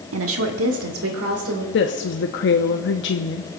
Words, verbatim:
In a short distance we crossed a... This was the cradle of her genius.